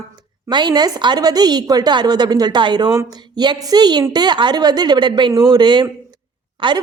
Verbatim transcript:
Minus அறுபது equal to அறுபது அப்படின்னு சொல்லிட்டு ஆயிரும். எக்ஸ் இன்ட்டு அறுபது டிவைடட் பை நூறு